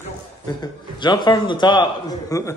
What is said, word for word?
Jump from the top.